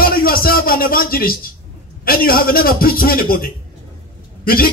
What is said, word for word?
Call yourself an evangelist and you have never preached to anybody. You think